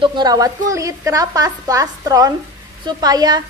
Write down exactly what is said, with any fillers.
untuk ngerawat kulit, kerapas, plastron, supaya